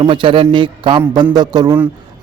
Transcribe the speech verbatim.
कर्मचाऱ्यांनी काम बंद करून